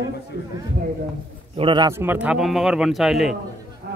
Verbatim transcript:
एउटा राजकुमार थापा मगर भन्छ अहिले